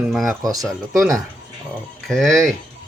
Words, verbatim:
Mga kosa, luto na. Okay.